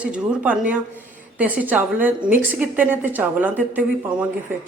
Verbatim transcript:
ਅਸੀਂ ਜ਼ਰੂਰ ਪਾਉਂਦੇ ਹਾਂ। ਤੇ ਅਸੀਂ ਚਾਵਲ ਮਿਕਸ ਕੀਤੇ ਨੇ ਤੇ ਚਾਵਲਾਂ ਦੇ ਉੱਤੇ ਵੀ ਪਾਵਾਂਗੇ ਫਿਰ।